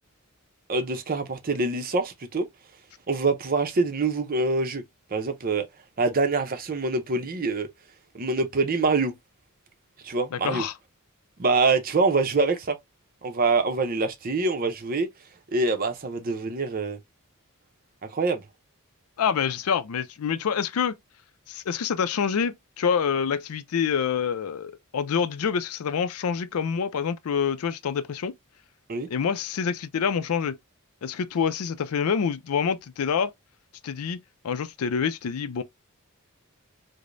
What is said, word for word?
euh, de ce qu'a rapporté les licences plutôt, on va pouvoir acheter des nouveaux euh, jeux. Par exemple, euh, la dernière version Monopoly, euh, Monopoly Mario. Tu vois, Mario. D'accord. Bah, tu vois, on va jouer avec ça. On va, on va aller l'acheter, on va jouer, et euh, bah, ça va devenir euh, incroyable. Ah ben j'espère. Mais tu, mais tu vois, est-ce que est-ce que ça t'a changé, tu vois, euh, l'activité euh, en dehors du job, est-ce que ça t'a vraiment changé comme moi, par exemple, euh, tu vois, j'étais en dépression Oui. et moi ces activités-là m'ont changé. Est-ce que toi aussi ça t'a fait le même ou vraiment t'étais là, tu t'es dit un jour tu t'es levé, tu t'es dit bon.